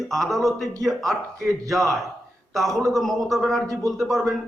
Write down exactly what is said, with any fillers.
আদালতে গিয়ে আটকে যায়, তাহলে তো মমতা ব্যানার্জি বলতে পারবেন